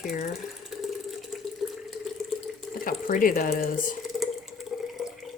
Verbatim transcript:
here. Look how pretty that is.